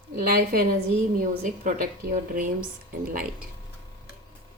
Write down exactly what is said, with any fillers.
Life energy, music, protect your dreams and light.